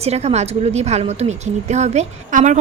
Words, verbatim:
রাখা মাছগুলো দিয়ে ভালো মতো মেখে নিতে হবে। আমার